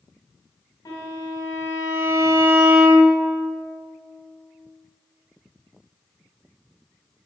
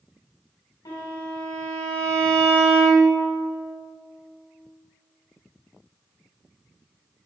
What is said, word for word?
(no speech)